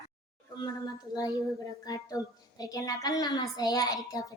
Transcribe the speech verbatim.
Assalamualaikum warahmatullahi wabarakatuh. Perkenalkan nama saya Arika